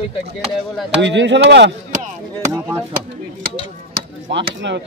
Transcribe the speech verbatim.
দুই তিনশো নেবা না পাঁচশো পাঁচশো নেবে